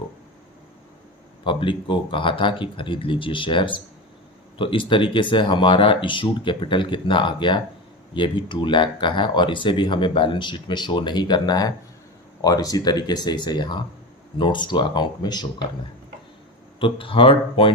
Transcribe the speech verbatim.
Public को कहा था कि खरीद लीजिए शेयर्स। तो इस तरीके से हमारा इशूड कैपिटल कितना आ गया, ये भी टू लाख का है और इसे भी हमें बैलेंस शीट में शो नहीं करना है और इसी तरीके से इसे यहाँ नोट्स टू अकाउंट में शो करना है। तो थर्ड पॉइंट